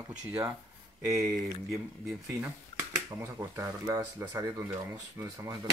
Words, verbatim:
cuchilla eh, bien, bien fina. Vamos a cortar las, las áreas donde vamos, donde estamos haciendo